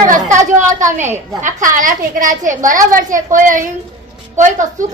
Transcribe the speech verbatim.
રસ્તા જોવો તમે, આ ખાડા ટેકરા છે, બરાબર છે, કોઈ અહીં કોઈ કશું